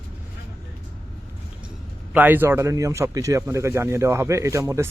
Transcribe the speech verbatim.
Price, অর্ডারের নিয়ম সবকিছুই আপনাদেরকে জানিয়ে দেওয়া হবে। এটার মধ্যে